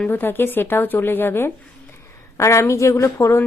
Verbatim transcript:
গন্ধ থাকে সেটাও চলে যাবে। আর আমি যেগুলো ফোড়ন